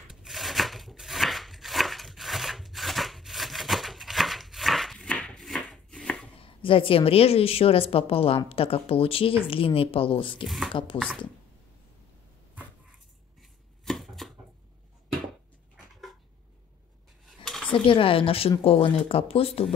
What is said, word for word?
Затем режу еще раз пополам, так как получились длинные полоски капусты. Собираю нашинкованную капусту